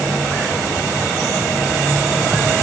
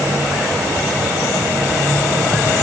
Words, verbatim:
(no speech)